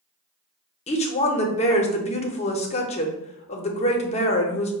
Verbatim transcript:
each one that bears the beautiful escutcheon of the great baron whose